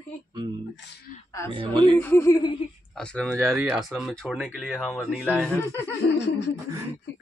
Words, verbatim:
आश्रम में जा रही है। आश्रम में छोड़ने के लिए हम और नीला आए हैं।